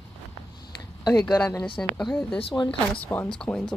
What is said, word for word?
Okay, good, I'm innocent. Okay, this one kind of spawns coins.